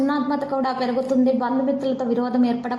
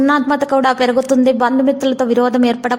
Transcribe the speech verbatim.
రుణాత్మకత కూడా పెరుగుతుంది, బంధుమిత్రులతో విరోధం ఏర్పడ